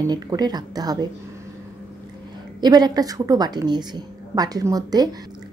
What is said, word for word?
Marinate করে রাখতে হবে। এবার একটা ছোট বাটি নিয়েছি, বাটির মধ্যে